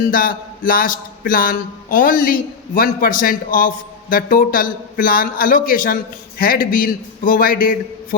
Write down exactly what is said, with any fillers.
in the last plan, only one percent of the total plan allocation had been provided for